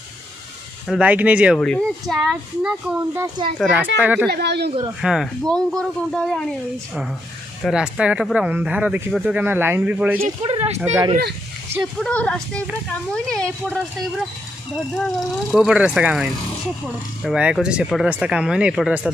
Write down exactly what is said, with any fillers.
bike नहीं जाया पड़ियो चाट ना कोंडा चाट तो रास्ता घाट हां बोंगर कोंडा रे आने होई हां तो रास्ता घाट पूरा अंधार देखि परतो केना लाइन भी पळै छै गाड़ी सेपड़ रास्ता पूरा काम होई ने एपड़ रास्ता पूरा धड़ धड़ को पड़ रास्ता काम होई सेपड़ तो बाया को सेपड़ रास्ता काम होई ने एपड़ रास्ता